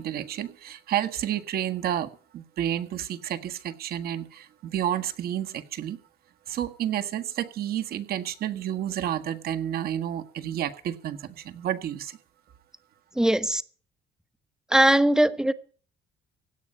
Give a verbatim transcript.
interaction helps retrain the brain to seek satisfaction and beyond screens actually. So in essence the key is intentional use rather than uh, you know reactive consumption. What do you say? Yes. And uh, you